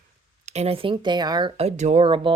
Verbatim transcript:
And I think they are adorable.